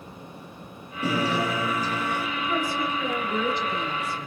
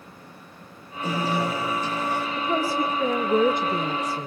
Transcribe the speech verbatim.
The person will go to the answer.